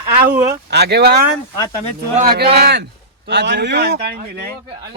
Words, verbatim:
આવું આગેવાન આ તમે આગેવાન આ જોયું